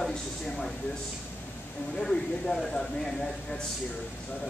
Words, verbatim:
I used to stand like this, and whenever he did that, I thought, man, that, that's scary. So I thought